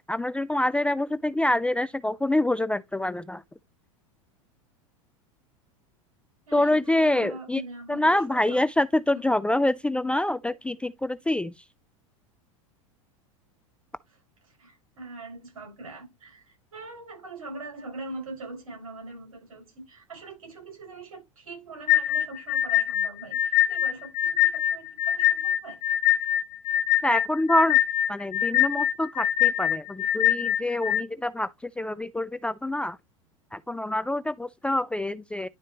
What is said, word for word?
আমরা যেরকম আজাইরা বসে থাকি, আজাইরা সে কখনোই বসে থাকতে পারে না। তোর ওই যে ইয়ে ছিল না, ভাইয়ার সাথে তোর ঝগড়া হয়েছিল না, ওটা কি ঠিক করেছিস? আর ঝগড়া, হ্যাঁ এখন ঝগড়া ঝগড়ার মতো চলছে, আমরা আমাদের মতো চলছি। আসলে কিছু কিছু জিনিসের ঠিক মনে হয় না সবসময় করা সম্ভব হয়। তুই বল, সবকিছু কি সবসময় ঠিক করা সম্ভব হয়? না, এখন ধর মানে ভিন্ন মত তো থাকতেই পারে। এখন তুই যে উনি যেটা ভাবছে সেভাবেই করবি তা তো না। এখন ওনারও এটা বুঝতে হবে যে